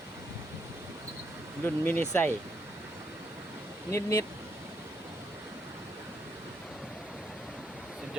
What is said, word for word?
รุ่นมินิไซส์นิดๆ